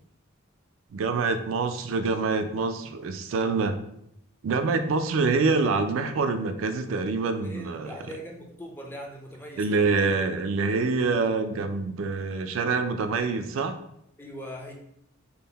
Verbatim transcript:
جامعة مصر جامعة مصر استنى. جامعة مصر اللي هي اللي على المحور المركزي تقريبا. ايه لا، اللي هي جنب اكتوبر يعني المتميز اللي دي. اللي هي جنب شارع المتميز، صح؟ ايوه هي.